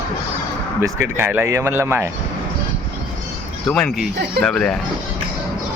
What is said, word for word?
Biscuit खायला ये म्हणलं माय, तू म्हण की डबऱ्या.